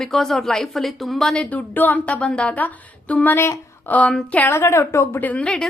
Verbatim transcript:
because ಅವ್ರ life ಅಲ್ಲಿ ತುಂಬಾನೇ ದುಡ್ಡು ಅಂತ ಬಂದಾಗ ತುಂಬಾನೇ ಕೆಳಗಡೆ ಹೊಟ್ಟೋಗ್ಬಿಟ್ಟಿದೆ ಅಂದ್ರೆ ಇಟ್